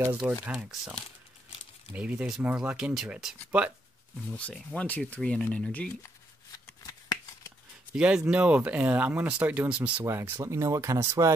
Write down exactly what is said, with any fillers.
does Lord Pax, so maybe there's more luck into it. But we'll see. One, two, three, and an energy. You guys know of, uh, I'm going to start doing some swag, so let me know what kind of swag